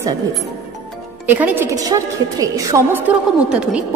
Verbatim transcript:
Service. এখানে চিকিৎসার ক্ষেত্রে সমস্ত রকম অত্যাধুনিক